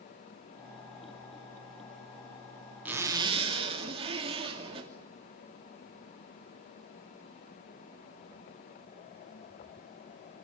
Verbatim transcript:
(no speech)